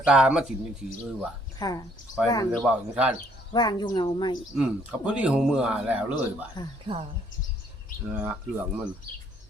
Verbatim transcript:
ตามาสินจังซี่เอ้ยว่าค่ะคอยมันเลยเว้าจังซั่นว่างอยู่เงาใหม่อืมก็พอดีหูเมื่อแล้วเลยว่าค่ะเออเรื่องมัน